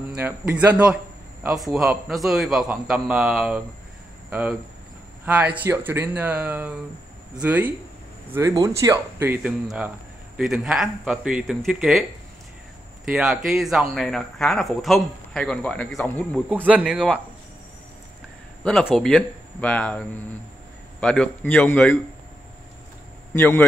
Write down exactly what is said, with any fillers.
bình dân thôi, uh, phù hợp, nó rơi vào khoảng tầm uh, uh, hai triệu cho đến uh, dưới dưới bốn triệu tùy từng uh, tùy từng hãng và tùy từng thiết kế. Thì là cái dòng này là khá là phổ thông, hay còn gọi là cái dòng hút mùi quốc dân đấy các bạn, rất là phổ biến và và được nhiều người nhiều người